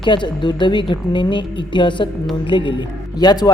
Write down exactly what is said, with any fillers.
इतक्याच दुर्दैवी घटनेने इतिहासात नोंदले गेले. याच